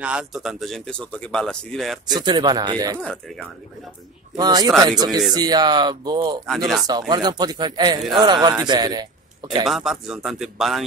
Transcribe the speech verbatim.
in alto, tanta gente sotto che balla, si diverte. Sotto le banane. E, ma la telecamera lì, ma io penso che vedo. sia, boh, ah, non lo so, guarda un po' di qua. Eh, ora guardi ah, bene. Okay. E da una parte sono tante banane